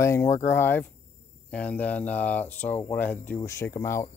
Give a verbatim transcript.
laying worker hive, and then uh, so what I had to do was shake them out